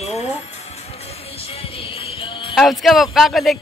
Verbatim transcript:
अब उसका पप्पा को देख